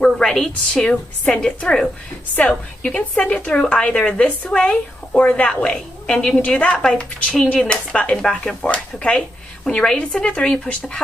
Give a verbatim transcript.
we're ready to send it through. So you can send it through either this way or that way. And you can do that by changing this button back and forth, okay? When you're ready to send it through, you push the power